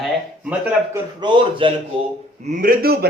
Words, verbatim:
है, मतलब कठोर जल को मृदु